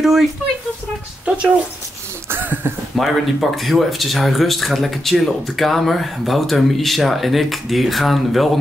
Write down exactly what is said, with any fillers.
Doei. Doei, tot straks. Tot zo. Myron die pakt heel eventjes haar rust, gaat lekker chillen op de kamer. Wouter, Misha en ik die gaan wel